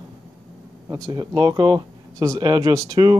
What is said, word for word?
Let's see, hit local. It says address two.